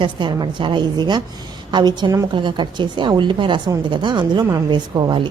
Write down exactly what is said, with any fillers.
చేస్తాయి అన్నమాట చాలా ఈజీగా. అవి చిన్న ముక్కలుగా కట్ చేసి ఆ ఉల్లిపాయ రసం ఉంది కదా అందులో మనం వేసుకోవాలి.